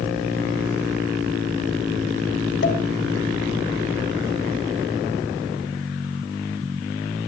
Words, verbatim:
(no speech)